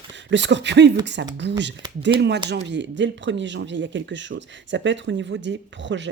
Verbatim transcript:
Le Scorpion, il veut que ça bouge dès le mois de janvier, dès le premier janvier, il y a quelque chose. Ça peut être au niveau des projets.